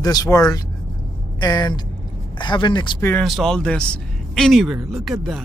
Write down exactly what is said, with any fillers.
this world and haven't experienced all this anywhere. Look at that.